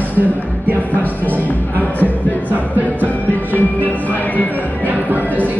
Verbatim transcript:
Der Fantasie, am Tippel, Tappel, Tappelchen, der Zweite, der Fantasie.